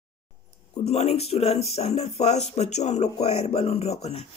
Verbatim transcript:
Good morning students. Standard first बच्चों, हम लोग को एयर बलून ड्रॉ करना है।